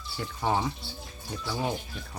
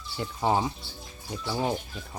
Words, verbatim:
เห็ดหอมเห็ดละโงกเห็ดห